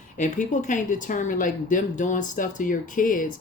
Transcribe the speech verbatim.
And people can't determine like them doing stuff to your kids